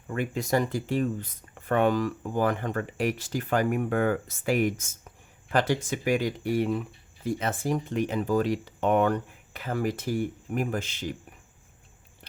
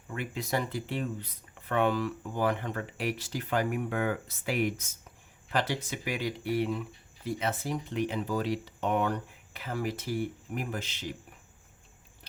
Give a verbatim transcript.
representatives from one hundred eighty-five member states participated in the assembly and voted on committee membership.